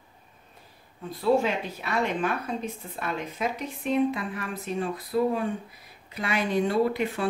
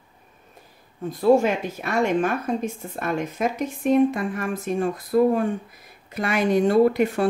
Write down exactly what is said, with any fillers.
Und so werde ich alle machen, bis das alle fertig sind. Dann haben Sie noch so eine kleine Note von